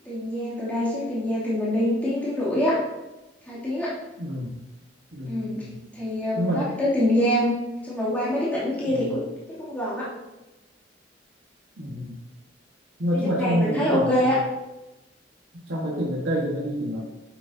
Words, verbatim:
Tiền Giang từ đây xuống Tiền Giang thì mình đi tiếng tiếng rưỡi á, hai tiếng á. Ừ. Ừ. Ừ. Thì uh, đó tới Tiền Giang xong rồi qua mấy cái tỉnh kia thì cũng cái cũng gần á. Ừ. Nhưng mà này mình thấy ok á. Trong cái tỉnh miền Tây thì mình đi tỉnh nào?